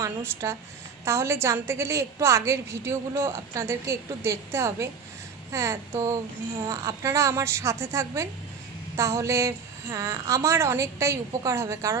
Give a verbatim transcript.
মানুষটা, তাহলে জানতে গেলে একটু আগের ভিডিওগুলো আপনাদেরকে একটু দেখতে হবে। হ্যাঁ, তো আপনারা আমার সাথে থাকবেন, তাহলে আমার অনেকটাই উপকার হবে। কারণ